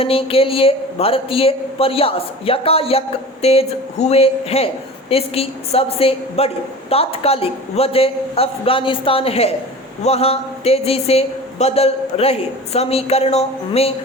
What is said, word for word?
के लिए भारतीय प्रयास यकायक तेज हुए हैं। इसकी सबसे बड़ी तात्कालिक वजह अफगानिस्तान है। वहाँ तेजी से बदल रहे समीकरणों में